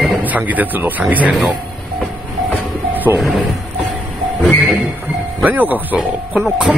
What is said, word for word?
三岐鉄道三岐線の。そう。何を隠そう、この看